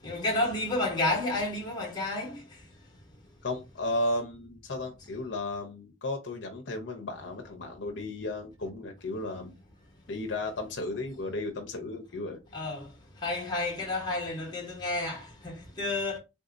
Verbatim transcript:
Nhưng cái đó đi với bạn gái thì ai đi với bạn trai? Không, uh, sao ta, kiểu là có tôi dẫn thêm mấy thằng bạn, mấy thằng bạn tôi đi uh, cũng kiểu là đi ra tâm sự tí, vừa đi vừa tâm sự kiểu vậy. Ờ, hay hay cái đó hay, lần đầu tiên tôi nghe ạ. À.